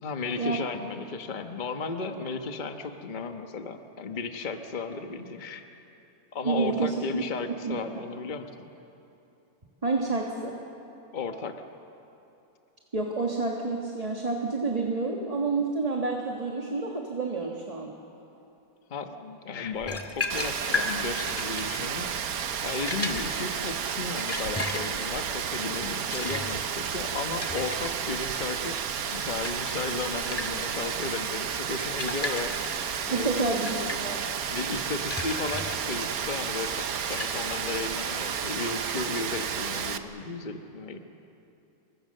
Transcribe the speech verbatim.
Ha, Melike Şahin, Melike Şahin. Normalde Melike Şahin çok dinlemem mesela. Yani bir iki şarkısı vardır bildiğim. Ama Melike Ortak diye bir şarkısı var. Onu biliyor musun? hangi şarkısı? Ortak. Yok o şarkı hiç yani şarkıcı da bilmiyorum ama muhtemelen belki de duymuşumdur hatırlamıyorum şu an. Ha, yani bayağı popüler aslında. Yani biliyorsunuz diye düşünüyorum. Ya dediğim gibi bir popçu yani bayağı şarkı var. Çok da dinlediğimi söyleyemem peki. Ama Ortak diye bir şarkı tarihi güzel zamanında dinleme tavsiye ederim. Benim çok hoşuma gidiyor ve Mutlaka dinleyeceğim. bir istatistiği falan çıktı. İşte hani böyle son zamanlarda yayınlanan yüz yüz yüz elli yüz elli